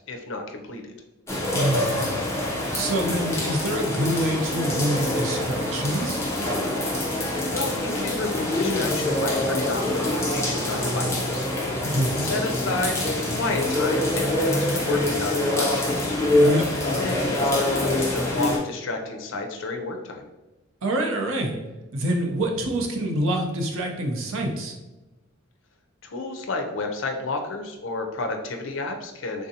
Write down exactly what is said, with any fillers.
if not completed. So then, is there a good way to avoid distractions? Set aside quiet time and working on your options. Block distracting sites during work time. Alright, alright. Then what tools can block distracting sites? Tools like website blockers or productivity apps can